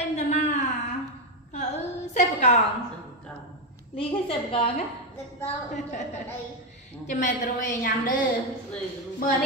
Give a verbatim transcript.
Em ta mà xếp vào còn đi cái xếp còn á cho mẹ tôi nhắm đi